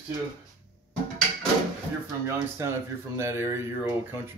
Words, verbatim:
to, if you're from Youngstown, if you're from that area, you're old country